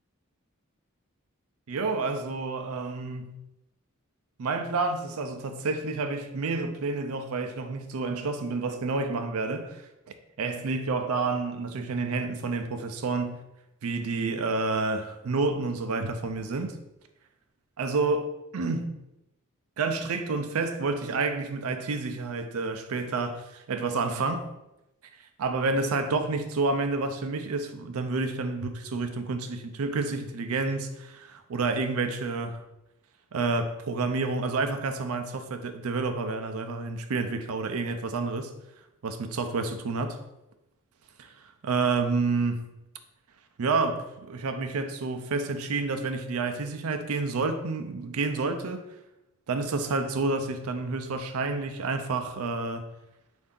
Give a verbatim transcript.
Jo, also ähm, mein Plan ist es also tatsächlich, habe ich mehrere Pläne noch, weil ich noch nicht so entschlossen bin, was genau ich machen werde. Es liegt ja auch daran, natürlich in den Händen von den Professoren, wie die äh, Noten und so weiter von mir sind. Also ganz strikt und fest wollte ich eigentlich mit I T-Sicherheit äh, später etwas anfangen. Aber wenn es halt doch nicht so am Ende was für mich ist, dann würde ich dann wirklich so Richtung künstliche, künstliche Intelligenz oder irgendwelche äh, Programmierung, also einfach ganz normal ein Software-Developer werden, also einfach ein Spielentwickler oder irgendetwas anderes, was mit Software zu tun hat. Ähm, ja, ich habe mich jetzt so fest entschieden, dass wenn ich in die I T-Sicherheit gehen sollten, gehen sollte, dann ist das halt so, dass ich dann höchstwahrscheinlich einfach äh,